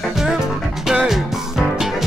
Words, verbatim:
Hey.